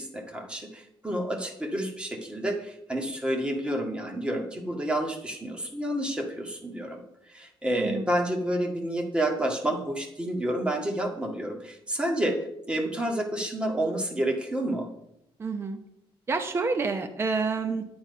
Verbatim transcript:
karşı bunu açık ve dürüst bir şekilde, hani, söyleyebiliyorum yani. Diyorum ki, "Burada yanlış düşünüyorsun, yanlış yapıyorsun." diyorum. Hı Eee, hı. "Bence böyle bir niyetle yaklaşman hoş değil." diyorum. "Bence yapma." diyorum. Sence, eee, bu tarz yaklaşımlar olması gerekiyor mu? Hı hı. Ya, şöyle, emm